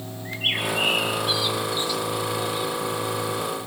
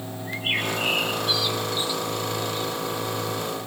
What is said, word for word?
(no speech)